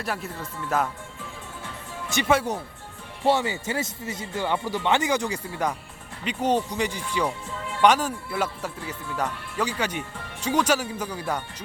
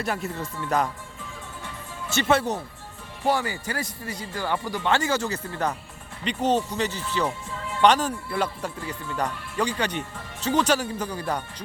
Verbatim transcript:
하지 않게 그렇습니다. 지 팔십 포함해 제네시스 디씨들 앞으로도 많이 가져오겠습니다. 믿고 구매해 주십시오. 많은 연락 부탁드리겠습니다. 여기까지 중고차는 김성경이다.